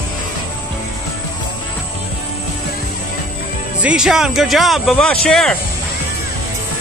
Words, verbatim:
Zishan, good job. Baba, share.